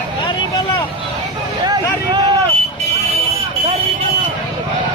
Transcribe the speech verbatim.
গাড়ি বলো, গাড়ি বলো।